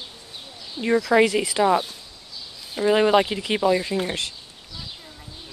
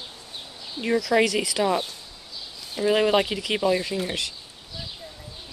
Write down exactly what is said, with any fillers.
You're crazy. Stop. I really would like you to keep all your fingers.